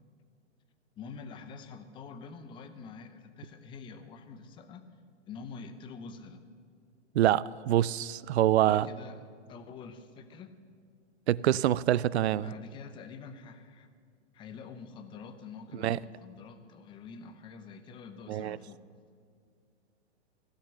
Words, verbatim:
المهم الاحداث هتتطور بينهم لغايه ما هي- تتفق هي واحمد السقا ان هم يقتلوا جوزها ده. لا بص ده هو كده اول فكره. القصة مختلفة تماما. بعد كده تقريبا ح... هيلاقوا مخدرات، ان هو كان ما بياخد مخدرات او هيروين او حاجه زي كده، ويبداوا ماشي. يصرفوها.